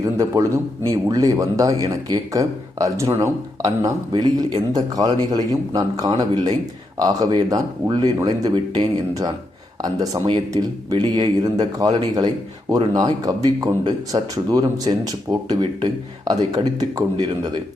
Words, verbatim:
இருந்த பொழுதும் நீ உள்ளே வந்தாய் என கேட்க அர்ஜுனனும், அண்ணா, வெளியில் எந்த காலணிகளையும் நான் காணவில்லை, ஆகவேதான் உள்ளே நுழைந்து விட்டேன் என்றான். அந்த சமயத்தில் வெளியே இருந்த காலணிகளை ஒரு நாய் கவ்விக்கொண்டு சற்று தூரம் சென்று போட்டுவிட்டு அதை கடித்து கொண்டிருந்தது.